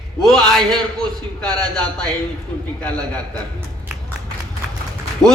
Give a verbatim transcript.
वो आहेर को स्वीकारा जाता है उसको टीका लगाकर।